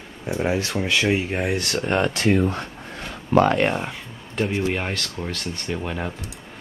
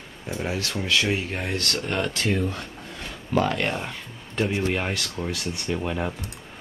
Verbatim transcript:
Yeah, but I just want to show you guys uh, to my uh, W E I scores since they went up.